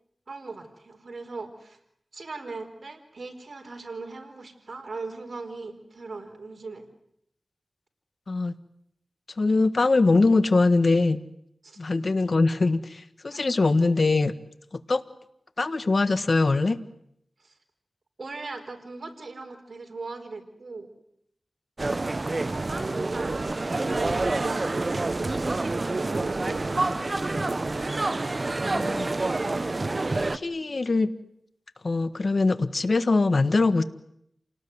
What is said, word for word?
그런 것 같아요. 그래서 '시간 낼 때 베이킹을 다시 한번 해 보고 싶다.'라는 생각이 들어요 요즘에. 아 저는 빵을 먹는 건 좋아하는데 만드는 거는 소질이 좀 없는데 어떻 빵을 좋아하셨어요 원래? 원래 약간 군것질 이런 것도 되게 좋아하기도 했고 빵은 잘 쿠키를 어 그러면은 어 집에서 만들어 보